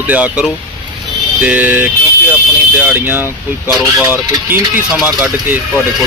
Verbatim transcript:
ਦਿਆ ਕਰੋ ਤੇ ਕਿਉਂਕਿ ਆਪਣੀ ਦਿਹਾੜੀਆਂ ਕੋਈ ਕਾਰੋਬਾਰ ਕੋਈ ਕੀਮਤੀ ਸਮਾਂ ਕੱਢ ਕੇ ਤੁਹਾਡੇ ਕੋਲ